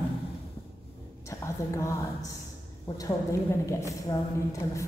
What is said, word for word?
to other gods. We're told they were going to get thrown into the